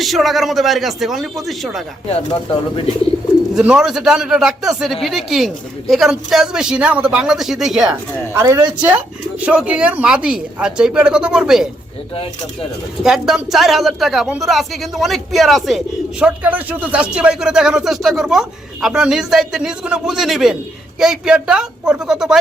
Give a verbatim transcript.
পঁচিশশো টাকার মধ্যে বাইরের কাছ থেকে অনলি পঁচিশশো টাকা। নটটা হলো বিডি যে নর হচ্ছে ডান, এটা ডাকতে আছে এটা বিডি কিং, এই কারণ তেজ বেশি না আমাদের বাংলাদেশি দেখা। আর এটা হচ্ছে শো কিং এর মাদি। আচ্ছা এই পেয়ারটা কত পড়বে? একদম চার হাজার টাকা। বন্ধুরা আজকে কিন্তু অনেক পেয়ার আছে, শর্টকাটে শুধু জাস্টিফাই করে দেখানোর চেষ্টা করব, আপনারা নিজ দায়িত্বে নিজ গুণে বুঝে নেবেন। এই পেয়ারটা পড়বে কত ভাই?